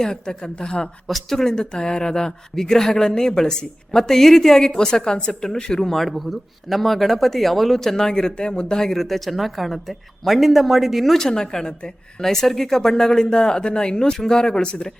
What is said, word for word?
ಆಗ್ತಕ್ಕಂತಹ ವಸ್ತುಗಳಿಂದ ತಯಾರಾದ ವಿಗ್ರಹಗಳನ್ನೇ ಬಳಸಿ ಮತ್ತೆ ಈ ರೀತಿಯಾಗಿ ಹೊಸ ಕಾನ್ಸೆಪ್ಟ್ ಅನ್ನು ಶುರು ಮಾಡಬಹುದು. ನಮ್ಮ ಗಣಪತಿ ಯಾವಾಗಲೂ ಚೆನ್ನಾಗಿರುತ್ತೆ, ಮುದ್ದಾಗಿರುತ್ತೆ, ಚೆನ್ನಾಗಿ ಕಾಣುತ್ತೆ. ಮಣ್ಣಿಂದ ಮಾಡಿದ್ದು ಇನ್ನೂ ಚೆನ್ನಾಗಿ ಕಾಣುತ್ತೆ. ನೈಸರ್ಗಿಕ ಬಣ್ಣಗಳಿಂದ ಅದನ್ನ ಇನ್ನೂ ಶೃಂಗಾರಗೊಳಿಸಿದ್ರೆ